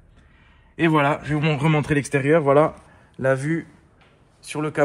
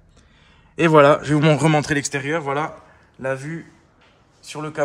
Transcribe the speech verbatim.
Et voilà, je vais vous remontrer l'extérieur. Voilà la vue sur le capot.